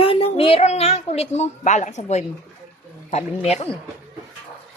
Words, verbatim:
Ano? Meron nga, kulit mo. Bahala ka sa buhay mo. Sabi meron.